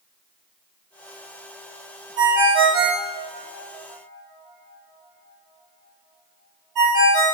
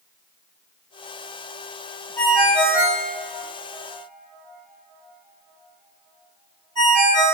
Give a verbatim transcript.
(no speech)